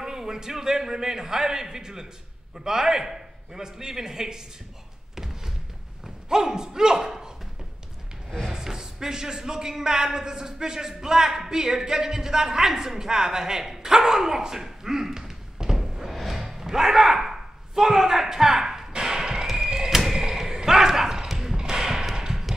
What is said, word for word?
crew. Until then, remain highly vigilant. Goodbye. We must leave in haste. Holmes, look! There's a suspicious-looking man with a suspicious black beard getting into that hansom cab ahead. Come on, Watson! Mm. Driver! Follow that cab! Faster!